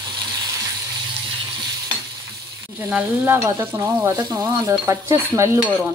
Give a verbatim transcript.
கொஞ்சம் நல்லா வதக்கணும் வதக்கணும் அந்த பச்சை ஸ்மெல் வரும்.